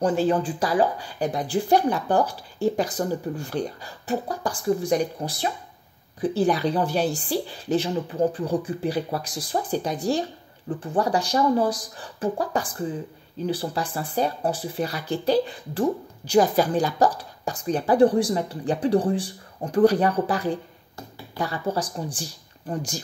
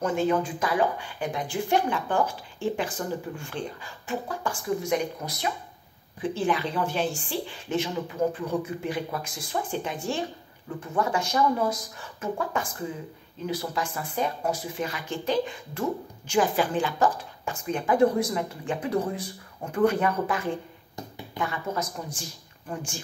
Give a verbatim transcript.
en ayant du talent, eh ben Dieu ferme la porte et personne ne peut l'ouvrir. Pourquoi? Parce que vous allez être conscient que Hilarion vient ici, les gens ne pourront plus récupérer quoi que ce soit, c'est-à-dire le pouvoir d'achat en os. Pourquoi? Parce qu'ils ne sont pas sincères, on se fait racketter, d'où Dieu a fermé la porte, parce qu'il n'y a pas de ruse maintenant, il n'y a plus de ruse, on ne peut rien reparer par rapport à ce qu'on dit. On dit